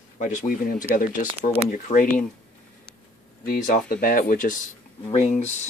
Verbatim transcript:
by just weaving them together, just for when you're creating these off the bat with just rings